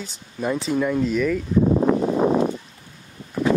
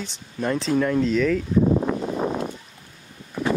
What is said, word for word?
nineteen ninety-eight.